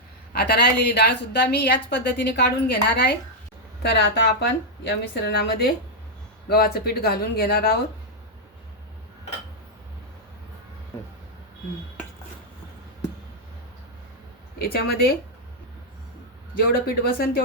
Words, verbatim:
आता राहिलेली डाळ सुद्धा मी याच पद्धतीने काढून घेणार आहे। तर आता आपण या मिश्रणामध्ये गव्हाचं पीठ घालून घेणार आहोत। याच्यामध्ये जेवढं पीठ बसेल